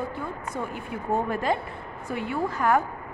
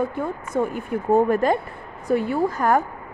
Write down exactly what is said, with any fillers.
cute. So if you go with it, so you have